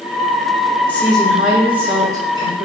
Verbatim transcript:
Season highly with salt, pepper,